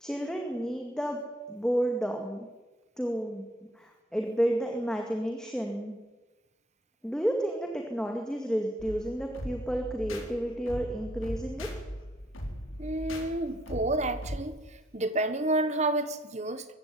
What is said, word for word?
Children need the boredom to it build the imagination. Do you think the technology is reducing the pupil creativity or increasing it? Mm, both actually, depending on how it's used.